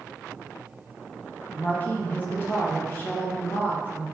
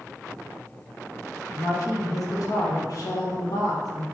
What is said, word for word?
Now keeping his guitar shoved up in the box and